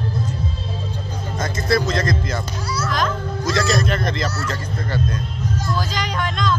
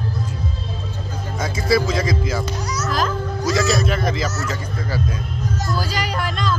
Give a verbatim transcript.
किस तरह पूजा करती है आप? हाँ? पूजा क्या क्या कर रही है आप? पूजा किस तरह करते हैं? पूजा है ना